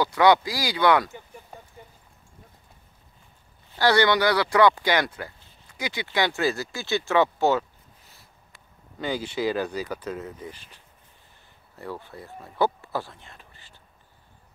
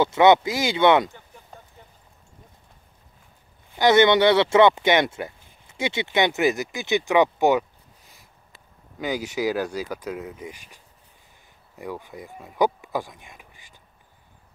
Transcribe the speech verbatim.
Trap, így van. Ezért mondom, ez a trap kentre. Kicsit kentrézik, kicsit trappol. Mégis érezzék a törődést. A jó fejek nagy. Hopp, az anyád.